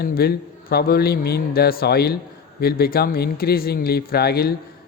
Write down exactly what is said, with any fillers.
will probably mean the soil will become increasingly fragile